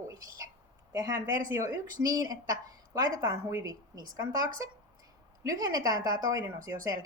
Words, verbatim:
huiville. Tehdään versio yksi niin, että laitetaan huivi niskan taakse. Lyhennetään tämä toinen osio selkä